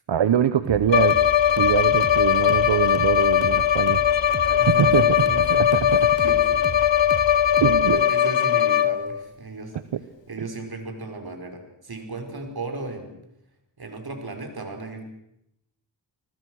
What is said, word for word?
Ahí lo único que haría es cuidar de que no nos roben el oro en España. Eso es inevitable. Ellos, ellos siempre encuentran la manera. Si encuentran oro en, en otro planeta, van a ir